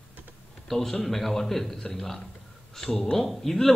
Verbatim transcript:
Thousand megawatt இருக்குது. சரிங்களா? So இதில்